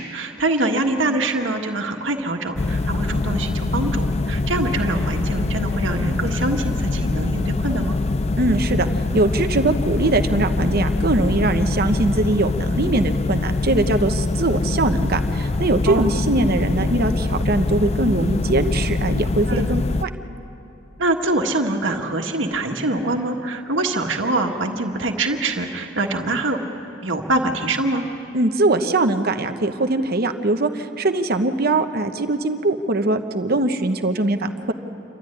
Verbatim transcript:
他遇到压力大的事呢，就能很快调整，他会主动的寻求帮助。这样的成长环境真的会让人更相信自己能应对困难吗？嗯，是的，有支持和鼓励的成长环境啊，更容易让人相信自己有能力面对困难，这个叫做自我效能感。那有这种信念的人呢，遇到挑战就会更容易坚持，哎，也恢复得更快。那自我效能感和心理弹性有关吗？如果小时候啊环境不太支持，那长大后有办法提升吗？嗯，自我效能感呀，可以后天培养，比如说设定小目标，哎，记录进步，或者说主动寻求正面反馈。